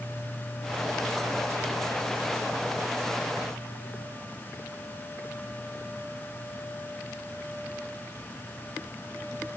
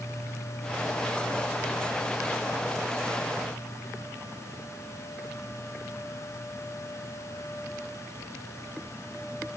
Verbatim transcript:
(no speech)